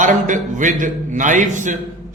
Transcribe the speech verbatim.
armed with knives,